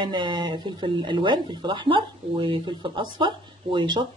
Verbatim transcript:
فلفل الوان، فلفل احمر وفلفل اصفر وشطه